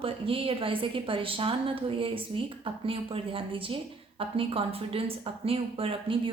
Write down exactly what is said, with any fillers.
यही एडवाइस है कि परेशान मत होइए इस वीक, अपने ऊपर ध्यान दीजिए, अपनी कॉन्फिडेंस अपने ऊपर, अपनी